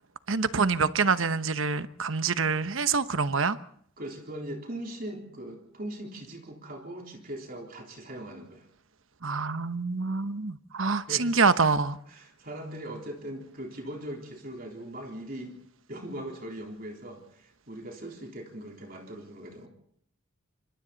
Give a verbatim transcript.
핸드폰이 몇 개나 되는지를 감지를 해서 그런 거야? 그렇지. 그건 이제 통신, 그 통신 기지국하고 지피에스하고 같이 사용하는 거예요. 아, 아, 그래서 신기하다. 사람들이 어쨌든 그 기본적인 기술을 가지고 막 이리 연구하고 저리 연구해서 우리가 쓸 수 있게끔 그렇게 만들어 주는 거죠.